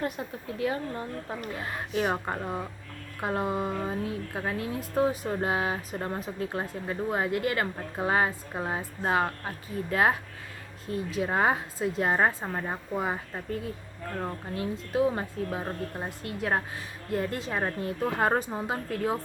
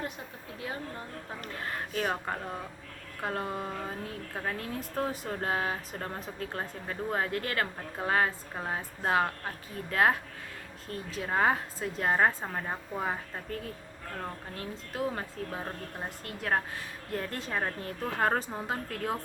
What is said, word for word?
ada satu video nonton ya. Iya, kalau kalau nih kakak Ninis tuh sudah sudah masuk di kelas yang kedua. Jadi ada empat kelas, kelas da, akidah, hijrah, sejarah, sama dakwah. Tapi kalau Kak Ninis itu masih baru di kelas hijrah. Jadi syaratnya itu harus nonton video